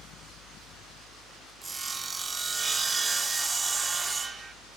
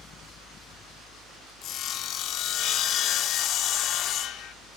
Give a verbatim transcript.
(no speech)